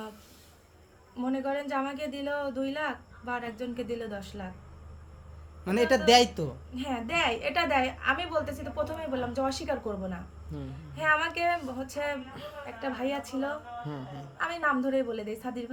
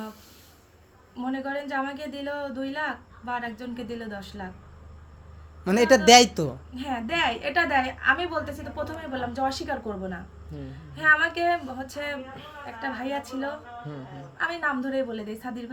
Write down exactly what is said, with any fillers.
মনে করেন যে আমাকে দিল দুই লাখ বা আরেকজনকে দিল দশ লাখ, মানে এটা দেয় তো? হ্যাঁ দেয়, এটা দেয়। আমি বলতেছি তো প্রথমেই বললাম যে অস্বীকার করব না। হ্যাঁ আমাকে হচ্ছে একটা ভাইয়া ছিল, আমি নাম ধরেই বলে দিই, সাদির